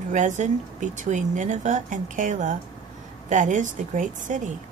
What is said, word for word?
Rezin between Nineveh and Calah, that is the great city.